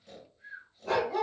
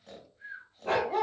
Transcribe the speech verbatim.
(no speech)